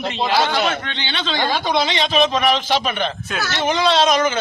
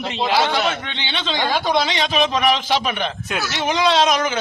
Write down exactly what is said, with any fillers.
என்ன சொல்றீங்க? ஏத்தோட ஏத்தோட ஸ்டாப் பண்றேன். நீங்க உள்ள யாரும் அலோடு